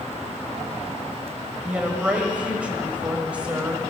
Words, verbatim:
He had a bright future before him, sir.